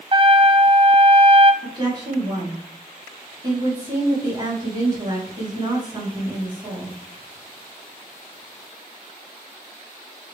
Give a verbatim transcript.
Objection one. It would seem that the active intellect is not something in the soul.